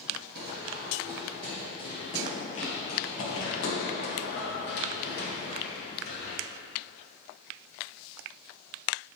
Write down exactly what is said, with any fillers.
(no speech)